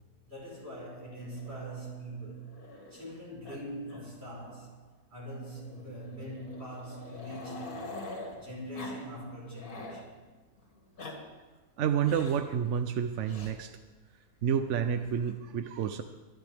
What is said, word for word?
That is why it inspires people. Children dream of stars, adults uh, build paths to reach them, generation after generation. I wonder what humans will find next. New planet will with ocean,